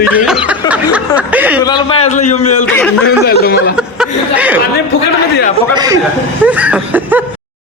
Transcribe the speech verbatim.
तुला पायातलं येऊन मिळेल मिळून जाईल तुम्हाला आणि फुकट मध्ये या फुकट मध्ये